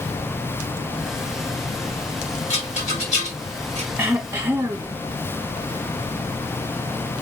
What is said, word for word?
(no speech)